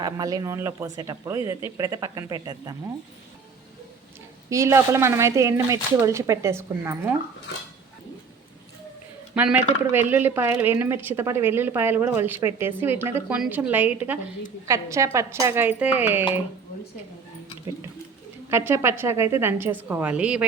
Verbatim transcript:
మళ్ళీ నూనెలో పోసేటప్పుడు. ఇదైతే ఇప్పుడైతే పక్కన పెట్టేద్దాము. ఈ లోపల మనమైతే ఎండుమిర్చి ఒలిచి పెట్టేసుకుందాము. మనమైతే ఇప్పుడు వెల్లుల్లిపాయలు ఎండుమిర్చితో పాటు వెల్లుల్లిపాయలు కూడా ఒలిచి పెట్టేసి వీటిని అయితే కొంచెం లైట్గా కచ్చా పచ్చాగా అయితే పెట్టు కచ్చా పచ్చాగా అయితే దంచేసుకోవాలి.